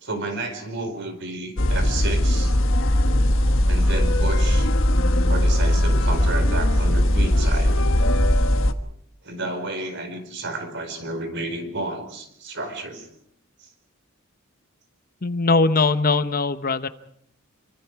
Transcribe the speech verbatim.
So my next move will be f six and then push for decisive counterattack on the queen side. In that way, I need to sacrifice my remaining pawns structure. No, no, no, no, brother.